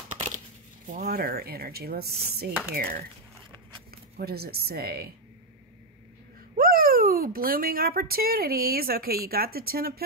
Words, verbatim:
water energy. Let's see here. What does it say? Woo! Blooming opportunities. Okay, you got the Ten of Pentacles.